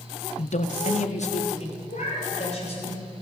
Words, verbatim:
Don't any of you speak to me. That's just